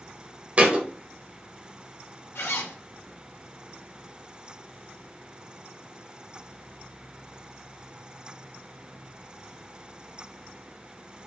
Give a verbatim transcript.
(no speech)